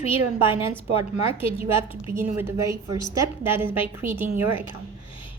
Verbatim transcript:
Trade on Binance Spot Market, you have to begin with the very first step, that is by creating your account.